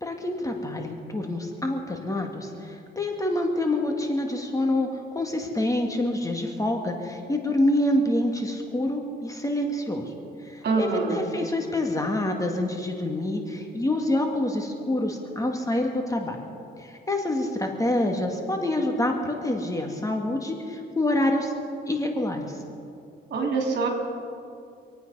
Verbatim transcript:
Para quem trabalha em turnos alternados, tenta manter uma rotina de sono consistente nos dias de folga e dormir em ambiente escuro e silencioso. Evite Aham. refeições pesadas antes de dormir e use óculos escuros ao sair do trabalho. Essas estratégias podem ajudar a proteger a saúde com horários irregulares. Olha só.